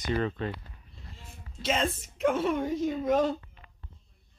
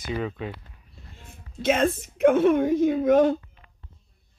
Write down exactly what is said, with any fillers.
See real quick. Guess, come over here, bro.